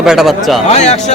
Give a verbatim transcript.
বেটা বাচ্চা